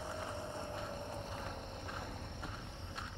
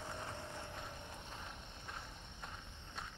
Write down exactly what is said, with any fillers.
(no speech)